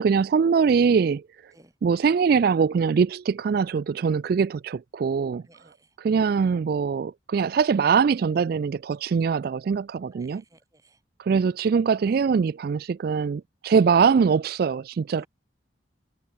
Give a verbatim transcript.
그냥 선물이 네. 뭐 생일이라고 그냥 립스틱 하나 줘도 저는 그게 더 좋고 예예예. 그냥 뭐 그냥 사실 마음이 전달되는 게 더 중요하다고 생각하거든요. 예예예예. 그래서 지금까지 해 온 이 방식은 제 마음은 없어요 진짜로.